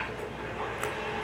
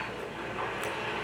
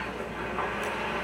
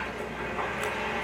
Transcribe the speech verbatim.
(no speech)